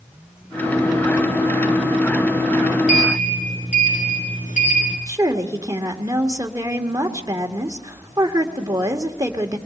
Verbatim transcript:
Surely he cannot know so very much badness, or hurt the boys if they go down.